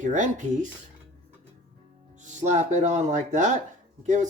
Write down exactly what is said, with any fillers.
your end piece, slap it on like that, give it